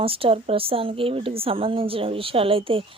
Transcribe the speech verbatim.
master ప్రస్తుతానికి వీటికి సంబంధించిన విషయాలు అయితే